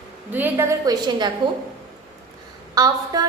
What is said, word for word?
দুইয়ের দাগের কোয়েশ্চেন দেখো, আফটার